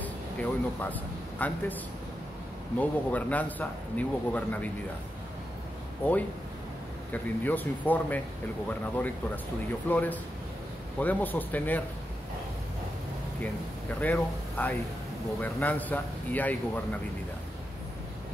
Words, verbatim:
que hoy no pasa. Antes no hubo gobernanza ni hubo gobernabilidad. Hoy, que rindió su informe el gobernador Héctor Astudillo Flores, podemos sostener que en Guerrero hay gobernanza y hay gobernabilidad.